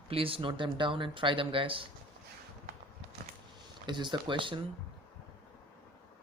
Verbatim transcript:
Please note them down and try them, guys. This is the question.